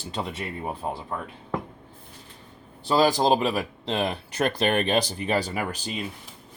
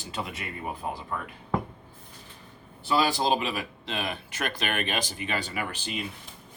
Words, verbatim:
until the J B weld falls apart. So that's a little bit of a uh, trick there, I guess, if you guys have never seen